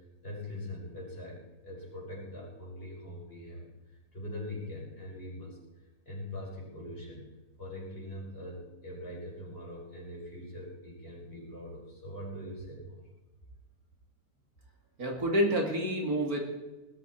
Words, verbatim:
Let's listen, let's act, let's protect the only home we have. Together we can and we must end plastic pollution for a cleaner earth, a brighter tomorrow, and a future we can be proud of. So, what do you say more? Yeah, couldn't agree more with